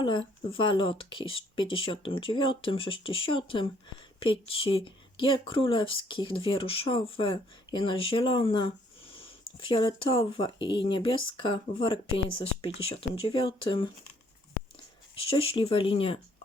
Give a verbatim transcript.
ale dwa lotki z pięćdziesiątym dziewiątym, sześćdziesiątym, pięć gier królewskich, dwie różowe, jedna zielona, fioletowa i niebieska, worek pieniędzy z pięćdziesiątym dziewiątym, szczęśliwe linie